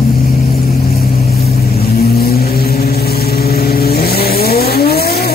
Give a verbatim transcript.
(no speech)